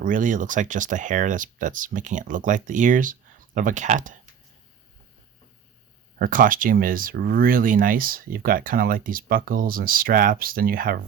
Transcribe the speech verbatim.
really it looks like just the hair that's that's making it look like the ears of a cat. Her costume is really nice. You've got kind of like these buckles and straps, then you have